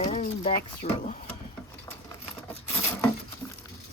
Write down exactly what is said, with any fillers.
and back through.